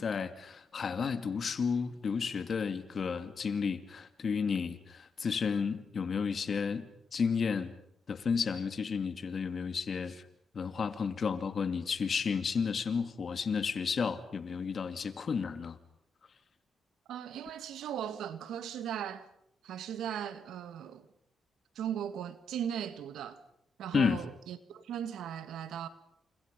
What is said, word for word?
在海外读书留学的一个经历，对于你自身有没有一些经验的分享？尤其是你觉得有没有一些文化碰撞，包括你去适应新的生活、新的学校，有没有遇到一些困难呢？呃，因为其实我本科是在还是在呃中国国境内读的，然后嗯研究生才来到。